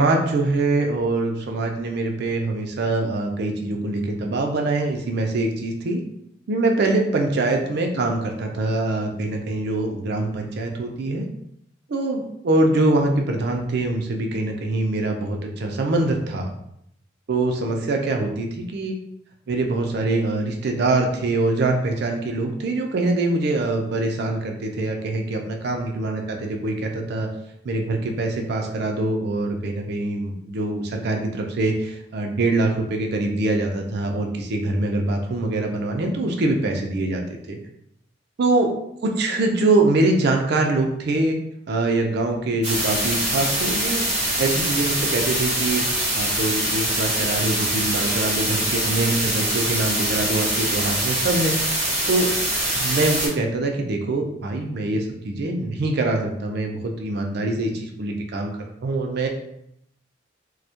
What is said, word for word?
समाज जो है और समाज ने मेरे पे हमेशा अ, कई चीज़ों को लेके दबाव बनाया है, इसी में से एक चीज़ थी कि मैं पहले पंचायत में काम करता था। अ, कहीं न कहीं जो ग्राम पंचायत होती है, तो और जो वहाँ के प्रधान थे, उनसे भी कहीं न कहीं मेरा बहुत अच्छा संबंध था। तो समस्या क्या होती थी कि मेरे बहुत सारे अ, रिश्तेदार थे और जान-पहचान के लोग थे जो कहीं न कहीं मुझे अ, परेशान करते थे या कहें कि अपना काम निकलवाना चाहते थे। कोई कहता था मेरे घर के पैसे पास करा दो और कहीं न कहीं जो सरकार की तरफ से अ, डेढ़ लाख रुपए के करीब दिया जाता था और किसी घर में अगर बाथरूम वगैरह बनवाने हैं तो उसके भी पैसे दिए जाते थे। तो कुछ जो मेरे जानकार लोग थे अ, या गाँव के जो काफ़ी ख़ास थे, वो ऐसी चीज़ें मुझसे कहते थे कि आप एक बार करा दो, दो तीन बार करा दो, घर के अन्य सदस्यों के नाम पे करा दो, आपके तो हाथ में सब है। तो मैं उनको कहता था कि देखो भाई, मैं ये सब चीज़ें नहीं करा सकता, मैं बहुत ईमानदारी से इस चीज़ को लेके काम करता हूँ और मैं